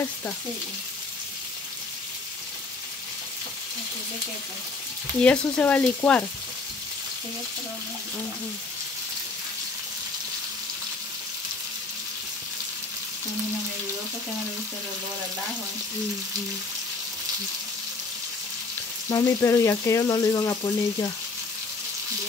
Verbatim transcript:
Esta. Sí. Así de queso. ¿Y eso se va a licuar? Sí, eso lo vamos a licuar. Uh-huh. Mi niña me ayudó porque no le gusta el olor al ajo. Uh-huh. Mami, pero ya que ellos no lo iban a poner ya.